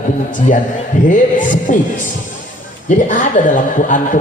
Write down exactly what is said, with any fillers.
pujian, hate speech. Jadi ada dalam Quran